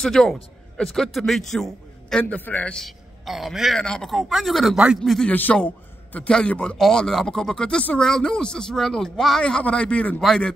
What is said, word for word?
Mister Jones, it's good to meet you in the flesh um, here in Abaco. When you're going to invite me to your show to tell you about all of Abaco, because this is real news. This is real news. Why haven't I been invited